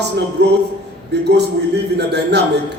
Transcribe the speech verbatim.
personal growth because we live in a dynamic